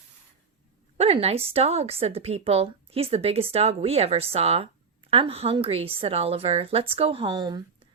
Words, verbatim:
"What a nice dog," said the people. "He's the biggest dog we ever saw." "I'm hungry," said Oliver. "Let's go home."